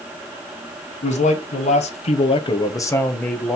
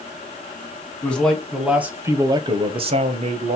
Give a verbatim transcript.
It was like the last feeble echo of a sound made long